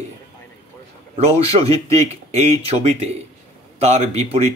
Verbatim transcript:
রহস্যভিত্তিক এই ছবিতে তার বিপরীত